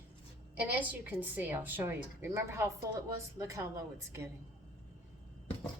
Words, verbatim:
And as you can see, I'll show you. Remember how full it was? Look how low it's getting.